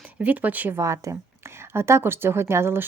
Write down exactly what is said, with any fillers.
відпочивати. А також цього дня залишається